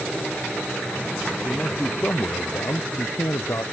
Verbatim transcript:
There must be somewhere around. We can't have got